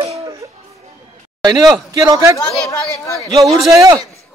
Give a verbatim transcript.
हैन यो के रकेट यो उड्छ यो